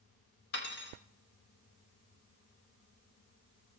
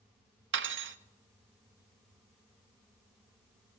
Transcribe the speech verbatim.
(no speech)